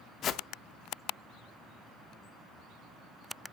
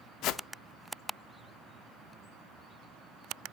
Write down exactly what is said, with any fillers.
(no speech)